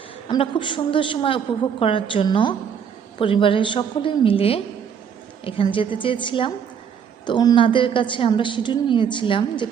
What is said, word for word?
আমরা খুব সুন্দর সময় উপভোগ করার জন্য পরিবারের সকলে মিলে এখানে যেতে চেয়েছিলাম। তো ওনাদের কাছে আমরা শিডিউল নিয়েছিলাম যে